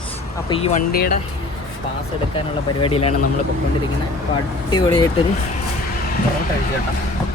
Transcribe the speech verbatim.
അപ്പോൾ ഈ വണ്ടിയുടെ പാസ് എടുക്കാനുള്ള പരിപാടിയിലാണ് നമ്മൾ പൊയ്ക്കൊണ്ടിരിക്കുന്നത്. അപ്പോൾ അടിപൊളിയായിട്ടൊരു ഫോട്ടോ അടിച്ചു കേട്ടോ.